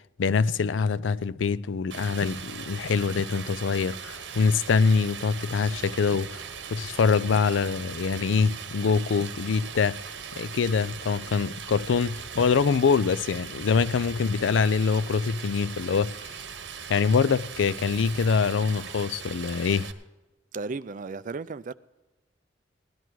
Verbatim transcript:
بنفس القعدة بتاعت البيت والقعدة الحلوة ديت وانت صغير، ومستني وتقعد تتعشى كده و- وتتفرج بقى على يعني ايه جوكو فيجيتا كده. طبعا كان كرتون هو دراجون بول، بس يعني زمان كان ممكن بيتقال عليه اللي هو كرات التنين، فاللي هو يعني برضك كان ليه كده رونق خاص ولا ايه؟ تقريبا اه يعني تقريبا كان بيتقال